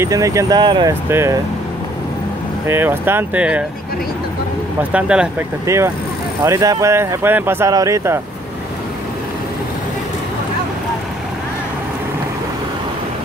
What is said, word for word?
Y tiene que andar este, eh, bastante, bastante a la expectativa. Ahorita se, puede, se pueden pasar ahorita.